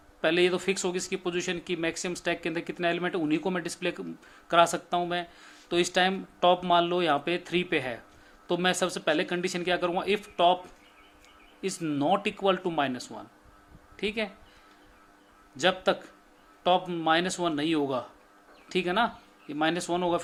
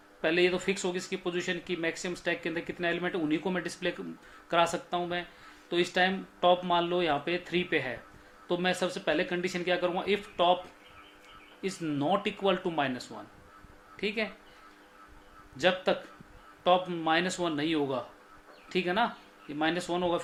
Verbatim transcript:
पहले ये तो फिक्स होगी इसकी पोजीशन की मैक्सिमम स्टैक के अंदर कितने एलिमेंट उन्हीं को मैं डिस्प्ले करा सकता हूँ मैं। तो इस टाइम टॉप मान लो यहाँ पे थ्री पे है, तो मैं सबसे पहले कंडीशन क्या करूँगा, if top is not equal to minus one, ठीक है, जब तक टॉप माइनस वन नहीं होगा, ठीक है ना, ये माइनस वन होगा